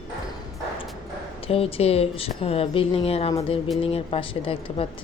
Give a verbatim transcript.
এটা হচ্ছে বিল্ডিংয়ের আমাদের বিল্ডিংয়ের পাশে দেখতে পাচ্ছি